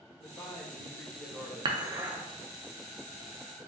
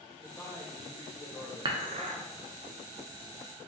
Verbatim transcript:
Goodbye, you appreciate all of that.